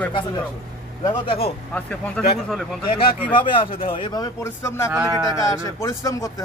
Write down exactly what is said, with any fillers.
দেখো দেখো আজকে পঞ্চাশ বছর চলে পঞ্চাশ টাকা কিভাবে আসে দেখো, এইভাবে পরিশ্রম না করলে কি টাকা আসে? পরিশ্রম করতে